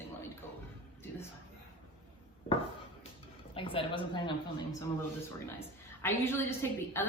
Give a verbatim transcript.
You want me to go do this one? Like I said, I wasn't planning on filming, so I'm a little disorganized. I usually just take the other